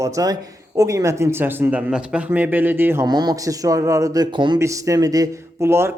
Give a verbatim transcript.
olacaq. O qiymətin içərisində mətbəx mebelidir, hamam aksesuarlarıdır, kombi sistemidir. Bunlar